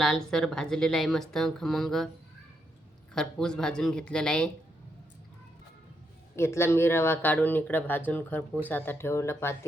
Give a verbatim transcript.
लालसर भाजलेला आहे, मस्त खमंग खरपूस भाजून घेतलेला आहे. घेतला मी रवा काढून इकडं भाजून खरपूस. आता ठेवलं पाती